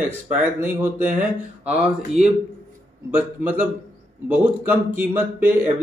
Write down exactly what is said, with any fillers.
expire नहीं होते हैं और ये मतलब बहुत कम कीमत पे